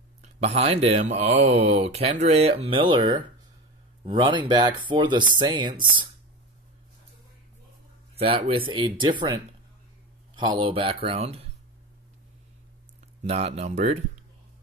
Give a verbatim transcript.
Behind him, oh, Kendre Miller, running back for the Saints. That with a different hollow background. Not numbered.